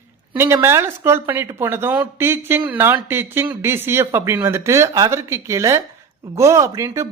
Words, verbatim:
நீங்கள் மேலே ஸ்க்ரோல் பண்ணிட்டு போனதும் டீச்சிங் நான் டீச்சிங் டிசிஎஃப் அப்படின்னு வந்துட்டு அதற்கு கீழே கோ அப்படின்ட்டு